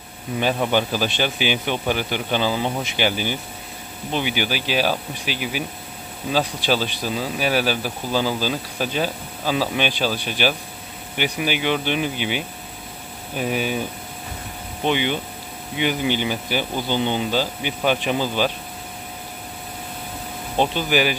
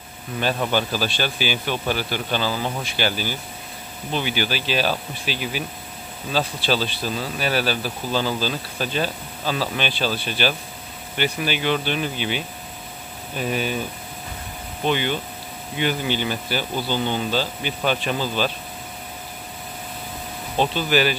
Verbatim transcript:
Merhaba arkadaşlar, C N C operatörü kanalıma hoş geldiniz. Bu videoda G altmış sekizin nasıl çalıştığını, nerelerde kullanıldığını kısaca anlatmaya çalışacağız. Resimde gördüğünüz gibi e, boyu yüz milimetre uzunluğunda bir parçamız var. otuz derece